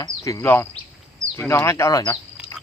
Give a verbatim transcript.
ขิงดองขิงดองน่าจะอร่อยนะ